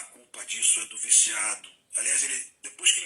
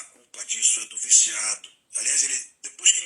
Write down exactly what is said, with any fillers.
culpa disso aí do viciado. Aliás, ele, depois que